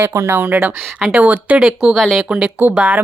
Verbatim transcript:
లేకుండా ఉండడం, అంటే ఒత్తిడి ఎక్కువగా లేకుండా ఎక్కువ భారం